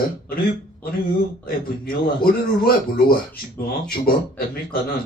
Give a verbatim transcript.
Onírúurú ẹ̀bùn ni ó wà. Onírúurú ẹ̀bùn ló wà. Ṣùgbọ́n. Ṣùgbọ́n. Ẹ̀mí kan náà.